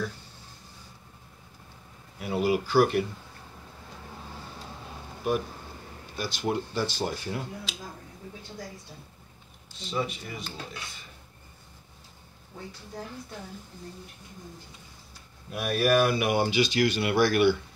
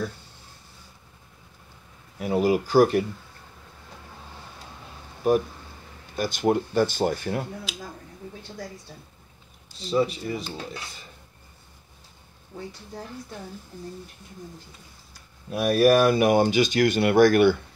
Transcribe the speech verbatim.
and a little crooked, but that's what that's life, you know. No, no, not right now. We wait till Daddy's done. Then Such is life. Wait till Daddy's done, and then you can turn on the T V. Uh, yeah, no, I'm just using a regular